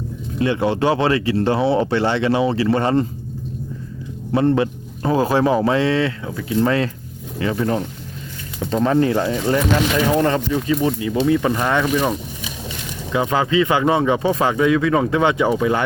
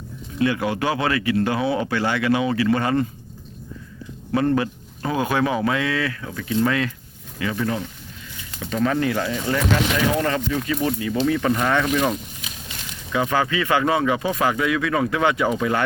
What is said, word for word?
เลือกเอาตัวพอได้กินตัวเขาเอาไปไล่กันเอากินบ่ทันมันเบิดเขาก็ค่อยมาเอาไม้เอาไปกินไม้นี่ครับพี่น้องประมาณนี้แหละแรงงานไทยเขานะครับอยู่คิบุตนี่บ่มีปัญหาครับพี่น้องก็ฝากพี่ฝากน้องกับพ่อฝากได้อยู่พี่น้องแต่ว่าจะเอาไปไล่